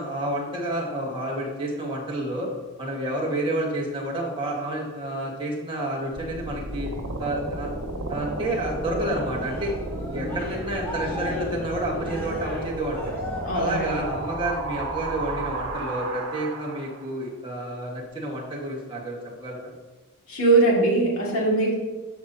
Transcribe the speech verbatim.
ఆ వంటగా ఆహ్, ఆవిడ చేసిన వంటల్లో మనం ఎవరు వేరే వాళ్ళు చేసినా గూడా ఆహ్, ఆహ్, ఆహ్, చేసిన ఆ రుచనేది మనకి ఆహ్, ఆహ్, అంటే ఆహ్, దొరకదనమాట. అంటే ఎక్కడ తిన్నా ఎంత రెస్టారెంట్‌లో తిన్నా గూడా అమ్మ చేతి వంట, అమ్మ చేతి వంటే. అలాగా అవునవును. అమ్మగారు మీ అమ్మగారు వండిన వంటల్లో ప్రత్యేకంగా మీకు ఆహ్, నచ్చిన వంట గురించి నాకేమైనా చెప్పగలరా? ష్యూర్ అండి. అసలు మీరు